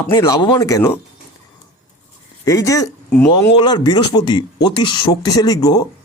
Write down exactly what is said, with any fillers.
আপনি লাভবান কেন? এই যে মঙ্গল আর বৃহস্পতি অতি শক্তিশালী গ্রহ,